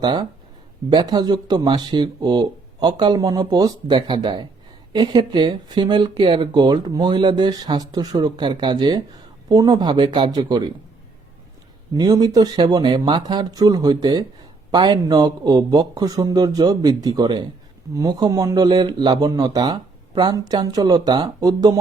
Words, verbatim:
ব্যথাযুক্ত মাসিক ও অকাল মনোপজ দেখা দেয়। এক্ষেত্রে ফিমেল কেয়ার গোল্ড মহিলাদের স্বাস্থ্য সুরক্ষার কাজে পূর্ণভাবে কার্যকরী। নিয়মিত সেবনে মাথার চুল হইতে পায়ের নখ ও বক্ষ সৌন্দর্য বৃদ্ধি করে, মুখমণ্ডলের লাবণ্যতা, প্রাণ চাঞ্চলতা, উদ্যম